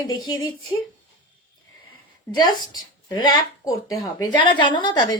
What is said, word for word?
দেখিয়ে দিচ্ছি, just rap করতে হবে। যারা জানো না তাদের